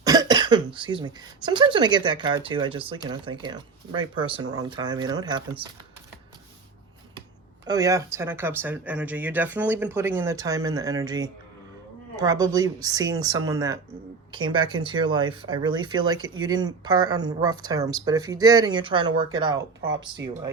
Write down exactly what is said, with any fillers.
Excuse me. Sometimes when I get that card too, I just like, you know, think, you know, right person, wrong time. You know, it happens. Oh yeah, Ten of Cups energy. You've definitely been putting in the time and the energy. Probably seeing someone that came back into your life. I really feel like you didn't part on rough terms, but if you did and you're trying to work it out, props to you.